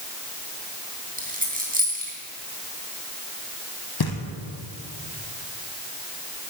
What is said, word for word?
(no speech)